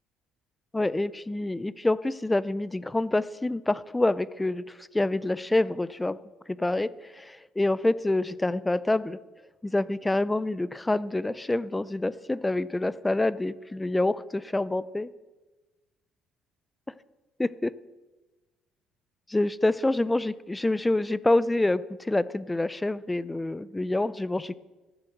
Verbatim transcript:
Ouais et puis et puis en plus, ils avaient mis des grandes bassines partout avec, heu, de tout ce qu'il y avait de la chèvre, tu vois, pour préparer et en fait, heu, j'étais arrivée à table, ils avaient carrément mis le crâne de la chèvre dans une assiette avec de la salade et puis le yaourt fermenté. Je je t'assure, j'ai mangé j'ai j'ai j'ai pas osé, heu, goûter la tête de la chèvre et le le yaourt, j'ai mangé